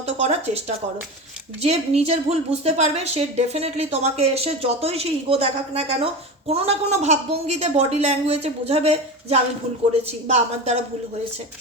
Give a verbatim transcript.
মতো করার চেষ্টা করো। যে নিজের ভুল বুঝতে পারবে সে ডেফিনেটলি তোমাকে এসে যতই সে ইগো দেখাক না কেন কোনো না কোনো ভাবভঙ্গিতে বডি ল্যাঙ্গুয়েজে বোঝাবে যে আমি ভুল করেছি বা আমার দ্বারা ভুল হয়েছে।